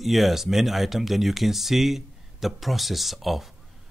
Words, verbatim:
Yes, many items. Then you can see the process of